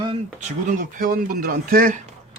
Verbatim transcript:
지구등급 회원분들한테